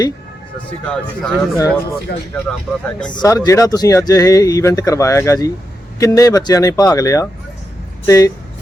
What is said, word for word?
ਸਤਿ ਸ਼੍ਰੀ ਅਕਾਲ ਜੀ ਸਾਰਿਆਂ ਨੂੰ, ਬਹੁਤ ਬਹੁਤ ਸ਼ੁਕਰੀਆ ਰਾਮਪੁਰਾ ਸਾਈਕਲਿੰਗ। ਸਰ ਜਿਹੜਾ ਤੁਸੀਂ ਅੱਜ ਇਹ ਈਵੈਂਟ ਕਰਵਾਇਆ ਗਾ ਜੀ, ਕਿੰਨੇ ਬੱਚਿਆਂ ਨੇ ਭਾਗ ਲਿਆ ਤੇ